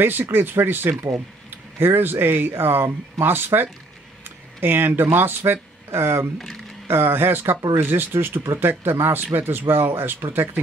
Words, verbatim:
Basically, it's pretty simple. Here's a um, MOSFET, and the MOSFET um, uh, has a couple of resistors to protect the MOSFET as well as protecting